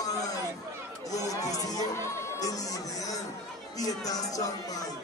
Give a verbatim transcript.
Believe in, be a strong mind.